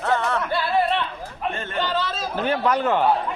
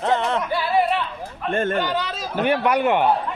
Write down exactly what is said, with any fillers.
నువ్వేం పాల్గో